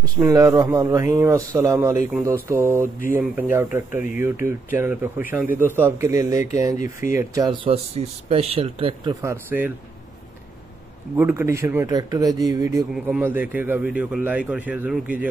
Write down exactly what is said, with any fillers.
बिस्मिल्लाहिर्रहमानिर्रहीम। अस्सलाम वालेकुम दोस्तों, GM Punjab tractor YouTube channel पे खुश आमदीद। दोस्तों आपके लिए लेके आए जी फीएट चार सौ अस्सी special tractor for sale. Good condition में ट्रैक्टर है जी। वीडियो को मुकम्मल देखेगा, वीडियो को लाइक और शेयर ज़रूर कीजिएगा।